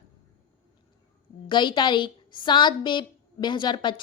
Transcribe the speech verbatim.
ગઈ તારીખ સાત બે બે હજાર પચીસ